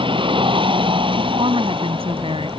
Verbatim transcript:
Performing against you there.